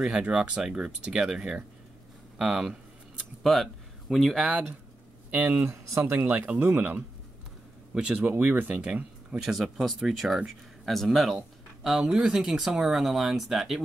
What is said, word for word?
three hydroxide groups together here. Um, but when you add in something like aluminum, which is what we were thinking, which has a plus three charge as a metal, um, we were thinking somewhere around the lines that it